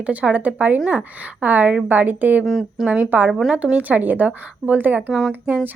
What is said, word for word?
এটা ছাড়াতে পারি না আর বাড়িতে আমি পারবো না, তুমি ছাড়িয়ে দাও। বলতে কাকিমা আমাকে